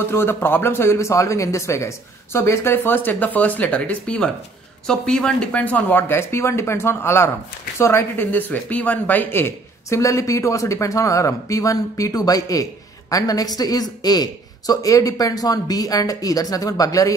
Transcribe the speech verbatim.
through the problem, so you will be solving in this way, guys. So basically first check the first letter, it is P one. So P one depends on what, guys? P one depends on alarm. So write it in this way, P one by A. Similarly P two also depends on alarm, P one, P two by A. And the next is A. So A depends on B and E, that's nothing but burglary